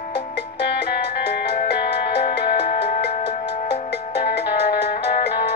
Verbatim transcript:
(no speech)